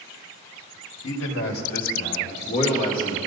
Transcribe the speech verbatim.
Even as this man, loyal as he